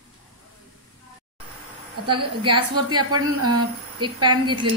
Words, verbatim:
आता गॅसवरती आपण एक पॅन घेतलेला